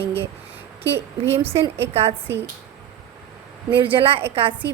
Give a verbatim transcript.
कि भीमसेन एकादशी, निर्जला एकादशी